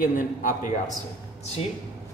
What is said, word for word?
tienden a pegarse, ¿sí?